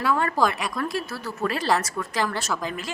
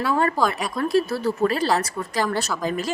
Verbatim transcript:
নেওয়ার পর এখন কিন্তু দুপুরের লাঞ্চ করতে আমরা সবাই মিলে